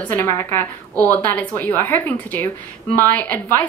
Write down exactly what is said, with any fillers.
in America, or that is what you are hoping to do, my advice